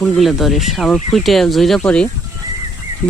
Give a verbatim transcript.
ফুলগুলো ধরে আবার ফুটে জইরা পড়ে